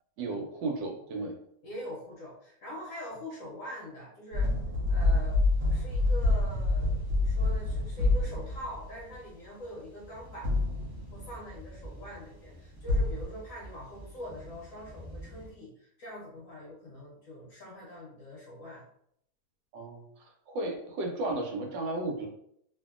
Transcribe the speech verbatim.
有护肘，对吗？也有护肘，然后还有护手腕的，就是呃，是一个怎么说呢？是是一个手套，但是它里面会有一个钢板，会放在你的手腕那边。就是比如说，怕你往后坐的时候双手会撑地，这样子的话，有可能就伤害到你的手腕。哦，会会撞到什么障碍物比？